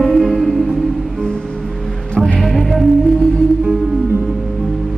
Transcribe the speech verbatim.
(no speech)